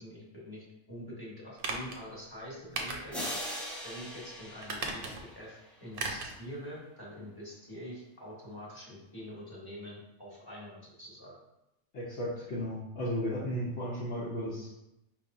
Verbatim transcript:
Ich bin nicht unbedingt, also weil das heißt im Endeffekt, wenn ich jetzt in einen E T F investiere, dann investiere ich automatisch in viele Unternehmen auf einmal sozusagen. Exakt, genau. Also wir hatten vorhin schon mal über das